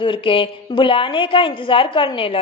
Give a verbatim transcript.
बहादुर के बुलाने का इंतजार करने लगा।